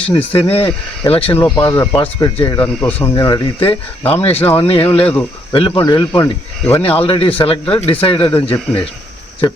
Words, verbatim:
ఇస్తేనే ఎలక్షన్లో పార్టిసిపేట్ చేయడానికి కోసం నేను అడిగితే నామినేషన్ అవన్నీ ఏం లేదు, వెళ్ళిపోండి వెళ్ళిపోండి ఇవన్నీ ఆల్రెడీ సెలెక్టెడ్ డిసైడెడ్ అని చెప్పిన చెప్పి